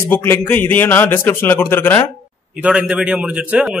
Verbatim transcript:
Facebook link இதையும் நான் டிஸ்கிரிப்ஷன்ல கொடுத்திருக்கேன். இதோட இந்த வீடியோ முடிஞ்சிருச்சு.